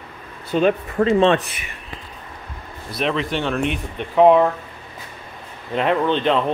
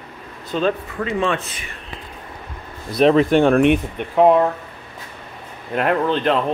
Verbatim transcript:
So that pretty much is everything underneath of the car. And I haven't really done a whole